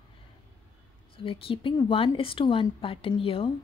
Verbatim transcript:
So we're keeping one is to one pattern here.